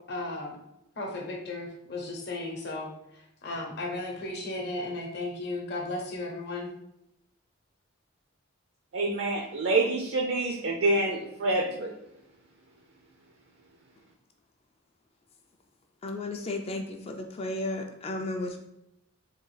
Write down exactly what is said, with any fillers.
uh, Prophet Victor was just saying. So um, I really appreciate it, and I thank you. God bless you, everyone. Amen. Lady Shanice and then Frederick. I want to say thank you for the prayer. Um, it was